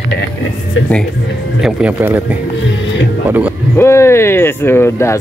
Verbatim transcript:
Nih, yang punya pelet nih. Waduh. Wih, sudah